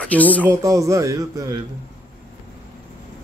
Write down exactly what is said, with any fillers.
Eu vou voltar a usar ele também.